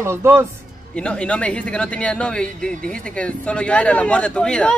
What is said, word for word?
los dos. Y no, y no me dijiste que no tenías novio, y dijiste que solo yo era el amor de tu vida.